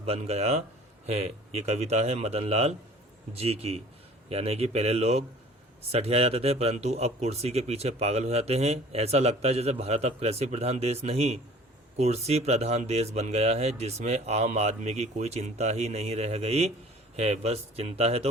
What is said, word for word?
बन गया है। ये कविता है मदन लाल जी की। यानी कि पहले लोग सठिया जाते थे परंतु अब कुर्सी के पीछे पागल हो जाते हैं। ऐसा लगता है जैसे भारत अब कृषि प्रधान देश नहीं कुर्सी प्रधान देश बन गया है, जिसमें आम आदमी की कोई चिंता ही नहीं रह गई है। बस चिंता है तो